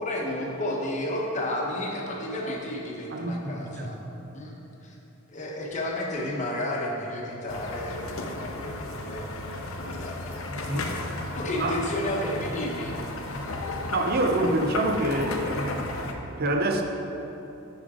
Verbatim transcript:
prendere un po' di rottami e praticamente gli diventi una casa. E, e chiaramente lì magari meglio evitare. Che intenzione avevi di dirmi? No, io comunque diciamo che per adesso